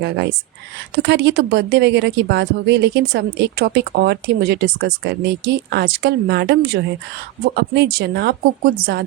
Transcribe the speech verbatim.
Guys. तो खैर ये तो बर्थडे वगैरह की बात हो गई, लेकिन सब एक टॉपिक और थी मुझे डिस्कस करने की। आजकल मैडम जो है वो अपने जनाब को कुछ ज़्यादा